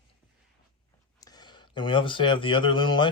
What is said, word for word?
Then we obviously have the other Luna Life